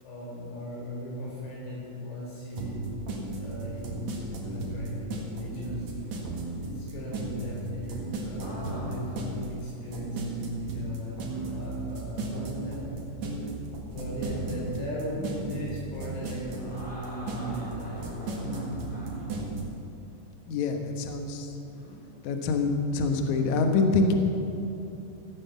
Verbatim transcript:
uh, or a group of friends that you want to see uh, you interact with the teachers, it's gonna be definitely uh, a different experience maybe uh, uh, about that. But yeah, that, that would be the sport that I Yeah, that sounds that sounds sounds great. I've been thinking